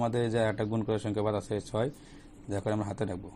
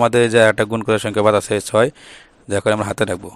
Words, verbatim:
আমাদের যে একটা গুণ করার সংখ্যা বাদ আছে ছয়, যা করে আমরা হাতে রাখবো।